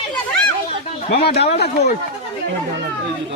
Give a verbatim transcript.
মামা ডালাটা কই?